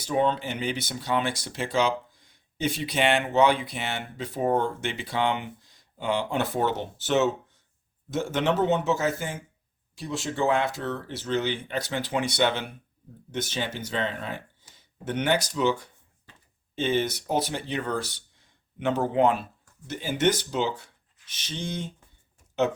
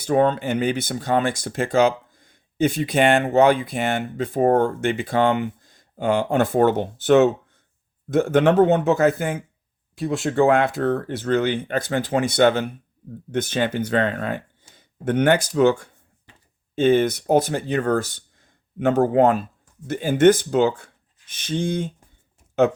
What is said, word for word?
Storm and maybe some comics to pick up if you can, while you can, before they become uh, unaffordable. So the the number one book I think people should go after is really X-Men twenty-seven, this Champions variant, right? The next book is Ultimate Universe number one. And this book, she uh,